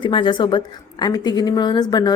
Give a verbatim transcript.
ती माझ्यासोबत आम्ही तिघींनी मिळूनच बनवलं